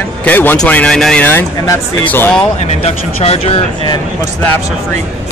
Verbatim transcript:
Okay, one twenty-nine ninety-nine. And that's the Excellent. ball and induction charger, and most of the apps are free.